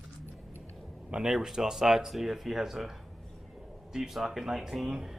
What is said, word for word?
My neighbor's still outside to see if he has a deep socket nineteen.